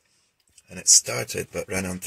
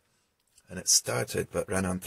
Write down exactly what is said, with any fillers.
And it started but ran on